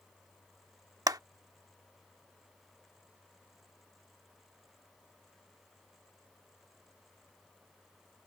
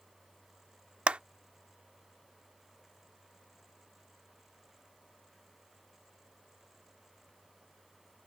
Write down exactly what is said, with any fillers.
(no speech)